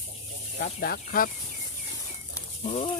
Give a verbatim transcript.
กับดักครับโอ้